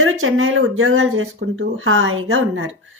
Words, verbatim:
అందరూ చెన్నైలో ఉద్యోగాలు చేసుకుంటూ హాయిగా ఉన్నారు.